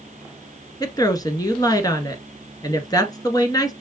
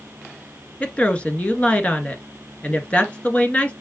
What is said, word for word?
It throws a new light on it. And if that's the way nice